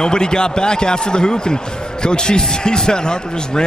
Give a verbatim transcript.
Nobody got back after the hoop, and Coach G C said Harper just ran.